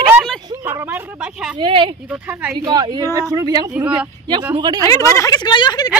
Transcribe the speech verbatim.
Habra mar baca. Ye, iko thak ai. Iko, iko furu biang furu biang. Yang furu kadi. Ayo tu baca hakis kelayu hakis.